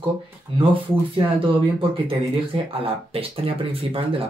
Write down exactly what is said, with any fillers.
no funciona del todo bien porque te dirige a la pestaña principal de la